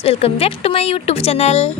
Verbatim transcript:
Welcome back to my YouTube channel.